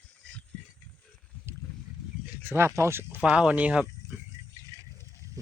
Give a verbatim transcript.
สภาพท้องฟ้าวันนี้ครับ